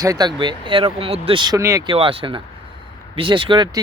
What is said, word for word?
বাসায় থাকবে এরকম উদ্দেশ্য নিয়ে কেউ আসে না। বিশেষ করে